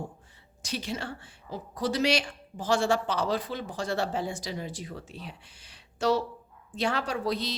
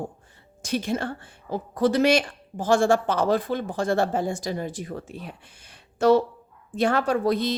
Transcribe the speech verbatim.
ठीक है ना, वो खुद में बहुत ज़्यादा पावरफुल, बहुत ज़्यादा बैलेंस्ड एनर्जी होती है। तो यहाँ पर वही